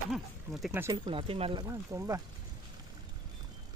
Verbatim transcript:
Hmm, muntik na cellphone natin malaman, tumba.